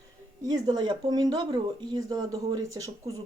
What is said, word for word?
Їздила я по Міндобриву і їздила договоритися, щоб козу